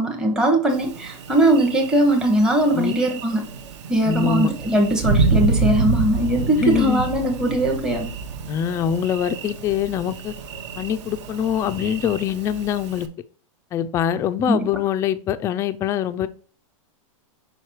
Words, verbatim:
ஏதாவது பண்ணேன். ஆனா அவங்க கேட்கவே மாட்டாங்க. ஏதாவது ஒண்ணு பண்ணிட்டே இருப்பாங்க. வேகமா ஆமாமா. வந்துட்டு லட்டு சொல்ற லட்டு செய்றேம்பாங்க. எதுக்கு தான்னு எனக்கு புரியவே புரியாது. ஆ அவங்கள வருத்திக்கிட்டு நமக்கு பண்ணி குடுக்கணும் அப்படின்ற ஒரு எண்ணம் தான் அவங்களுக்கு. அது ப ரொம்ப கண்டிப்பா. அபூர்வம்ல இப்ப. ஆனா இப்பலாம் அது ரொம்ப